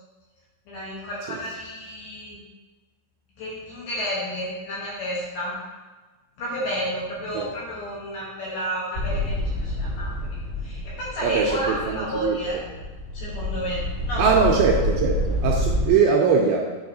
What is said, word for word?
era in qualcosa di che indelebile nella mia testa. Proprio bello, proprio, proprio una bella, una bella energia a Napoli. E pensa Vabbè, che ora non la voglia, secondo me. No. Ah no, certo, certo, Ass- eh, a voglia.